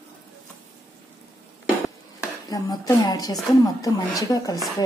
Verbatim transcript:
ఇలా మొత్తం యాడ్ చేసుకొని మొత్తం మంచిగా కలిసిపోయి